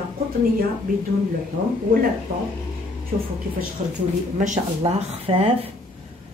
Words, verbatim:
قطنيه بدون لحوم ولا طون. شوفوا كيفاش خرجوا لي ما شاء الله خفاف